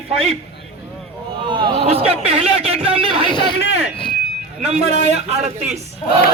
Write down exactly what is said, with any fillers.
Five उसके पहले के एग्जाम में भाई साहब ने नंबर आया अड़तीस।